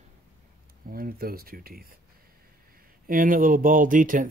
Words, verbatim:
Line with those two teeth. And that little ball detent